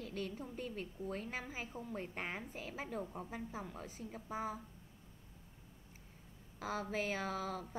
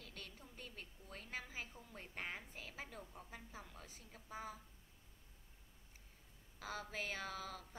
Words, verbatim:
Đến thông tin về cuối năm hai không một tám sẽ bắt đầu có văn phòng ở Singapore. À, về uh,